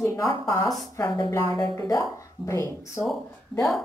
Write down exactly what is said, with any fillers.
will not pass from the bladder to the brain. So the